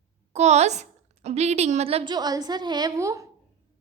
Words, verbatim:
cause bleeding, मतलब जो ulcer है वो